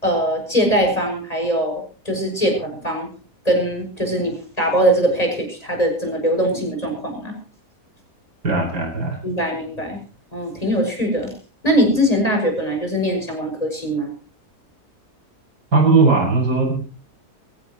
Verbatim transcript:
呃借贷方还有就是借款方跟就是你打包的这个 package 它的整个流动性的状况嘛。对啊，对啊，对啊。明白，明白，嗯，挺有趣的。那你之前大学本来就是念相关科系吗？差不多吧，那时候